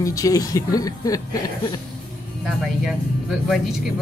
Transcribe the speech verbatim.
Ничей. Давай, я водичкой